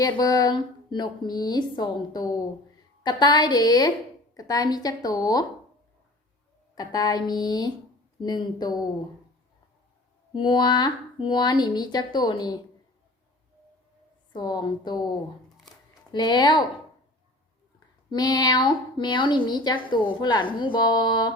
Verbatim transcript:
เฮ็ดเบิ่งนกมีสองตัวกระต่ายเด้กระต่ายมีจักตัวกระต่ายมีหนึ่งตัวงัวงัวนี่มีจักตัวนี่สองตัวแล้วแมวแมวนี่มีจักตัวผู้หลานฮู้บ่